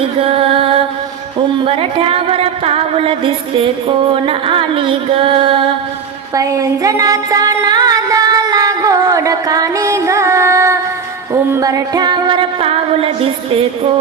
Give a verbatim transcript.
ग उंबरठ्यावर पाऊल दिसते कोण आली ग पैंजणाचा नादाला गोड कानी ग उंबरठ्यावर पाऊल दिसते कोण